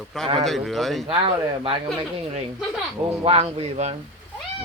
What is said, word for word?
ข้าวมันได้เหลือข้าวเลยบ้านก็ไม่กิ้งริงวงวางไปบ้าน